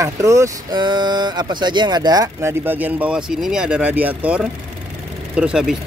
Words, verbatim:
Nah, terus eh, apa saja yang ada? Nah, di bagian bawah sini nih ada radiator. Terus habis